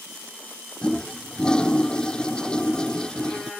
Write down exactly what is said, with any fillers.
(no speech)